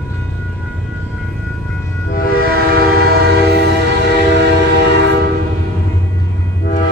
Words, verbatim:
(no speech)